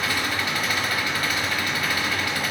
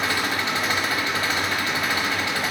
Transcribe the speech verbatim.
(no speech)